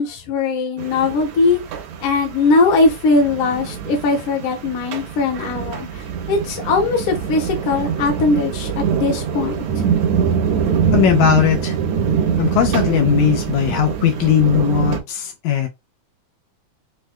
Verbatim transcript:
were novelty, and now I feel lost if I forget mine for an hour. It's almost a physical appendage at this point. Tell me about it. I'm constantly amazed by how quickly no apps and